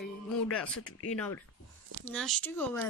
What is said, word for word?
muda să tu inabra. Naști gover.